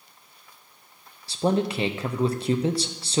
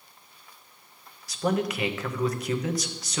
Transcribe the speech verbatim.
Splendid cake covered with cupids,